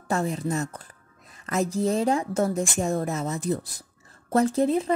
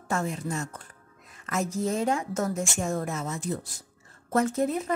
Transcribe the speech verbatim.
tabernáculo. Allí era donde se adoraba a Dios. Cualquier israelita